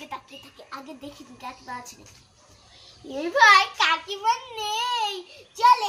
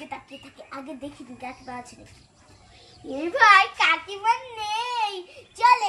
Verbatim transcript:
তাকিয়ে থাকে, আগে দেখি তুই কাকিমা আছে নাকি। এই ভাই কাকিমা নেই, চলে